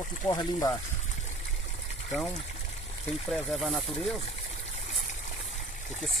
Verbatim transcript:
que corre ali embaixo. Então, tem que preservar a natureza, porque se